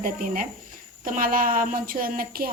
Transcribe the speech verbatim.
पद्धतीने. तर मला मंचुरियन नक्की